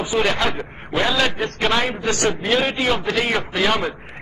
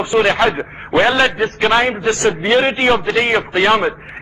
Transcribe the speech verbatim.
Surah Hajj, where Allah describes the severity of the day of Qiyamah.